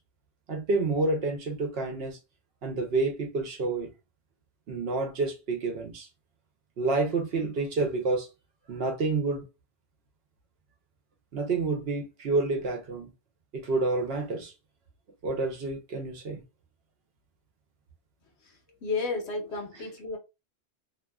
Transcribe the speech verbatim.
I'd pay more attention to kindness and the way people show it, not just big events. Life would feel richer because nothing would nothing would be purely background. It would all matters. What else do you, can you say? Yes, I completely